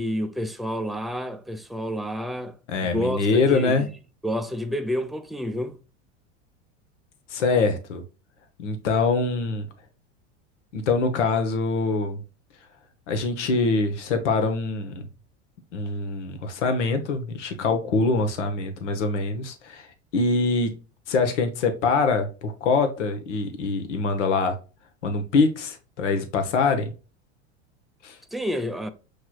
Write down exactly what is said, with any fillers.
e o pessoal lá, o pessoal lá É, gosta mineiro, né? de, gosta de beber um pouquinho, viu? Certo. Então, então no caso, a gente separa um, um orçamento, a gente calcula um orçamento mais ou menos. E você acha que a gente separa por cota e, e, e manda lá, manda um Pix para eles passarem? Sim,